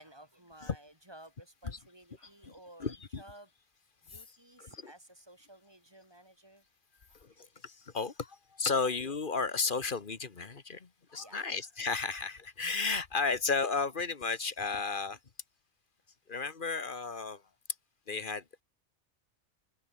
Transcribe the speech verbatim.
of my job responsibility or job duties as a social media manager. Oh, so you are a social media manager? That's nice. Yes. All right, so uh, pretty much, uh, remember um, they had